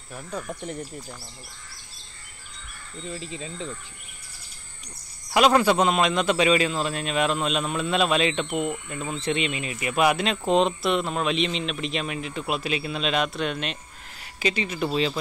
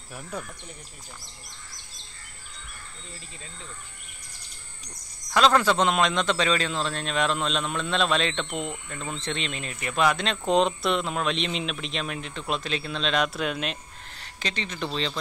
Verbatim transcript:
രണ്ടെണ്ണത്തിൽ കെട്ടിയിട്ടാണ് നമ്മൾ ഒരു വെടിക്ക് രണ്ട് പക്ഷി. ഹലോ ഫ്രണ്ട്സ്, അപ്പോൾ നമ്മൾ ഇന്നത്തെ പരിപാടി എന്ന് പറഞ്ഞു കഴിഞ്ഞാൽ വേറെ ഒന്നുമല്ല. നമ്മൾ ഇന്നലെ വലയിട്ടപ്പോൾ രണ്ട് മൂന്ന് ചെറിയ മീൻ കിട്ടി. അപ്പോൾ അതിനെ കോർത്ത് നമ്മൾ വലിയ മീനിനെ പിടിക്കാൻ വേണ്ടിയിട്ട് കുളത്തിലേക്ക് ഇന്നലെ രാത്രി തന്നെ കെട്ടിയിട്ടിട്ട് പോയി. അപ്പോൾ